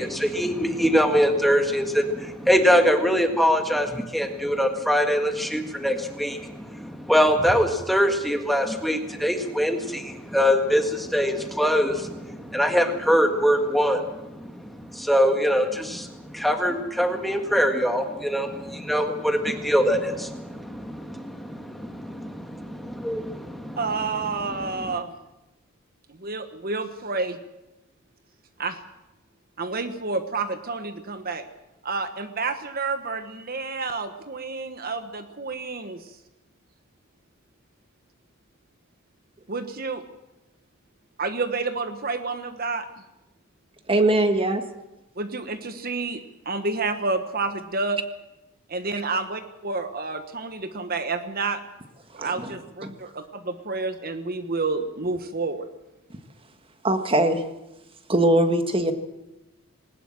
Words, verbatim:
So he emailed me on Thursday and said, hey, Doug, I really apologize. We can't do it on Friday. Let's shoot for next week. Well, that was Thursday of last week. Today's Wednesday. Uh, business day is closed, and I haven't heard word one. So, you know, just cover, cover me in prayer, y'all. You know, you know what a big deal that is. Uh, we'll, we'll pray. I, I'm waiting for Prophet Tony to come back. Uh, Ambassador Vernell, Queen of the Queens. Would you, are you available to pray, woman of God? Amen, yes. Would you intercede on behalf of Prophet Doug? And then I'll wait for uh, Tony to come back. If not, I'll just bring a couple of prayers and we will move forward. Okay. Glory to you.